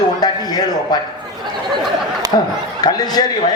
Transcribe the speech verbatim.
உண்டாட்டி ஏழு ஒப்பாட்டி கல்லிச்சேரி